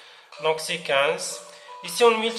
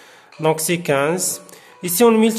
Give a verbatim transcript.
Donc c'est quinze. Ici on multiplie